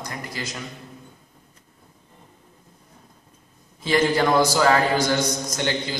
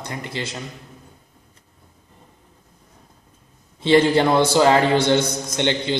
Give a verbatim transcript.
authentication. Here you can also add users, select users.